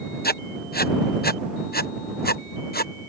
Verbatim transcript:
(no speech)